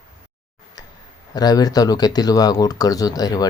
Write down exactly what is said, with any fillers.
रावेर तालुक्यातील वाघोड, कर्जत, अहिरवाडी